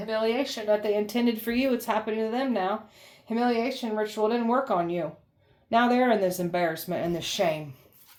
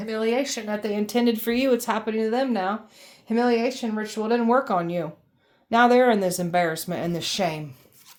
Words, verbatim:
Humiliation that they intended for you, it's happening to them now. Humiliation ritual didn't work on you. Now they're in this embarrassment and this shame.